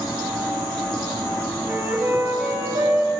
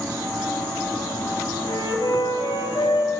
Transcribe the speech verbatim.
(no speech)